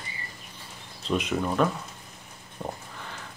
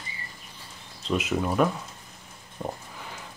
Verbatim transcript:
So schön, oder? So.